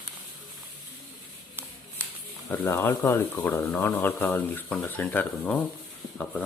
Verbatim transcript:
அதில் ஆல்கஹால் இருக்கக்கூடாது, நான் ஆல்கஹால் மிக்ஸ் பண்ண சென்ட்டாக இருக்கணும். அப்போ தான்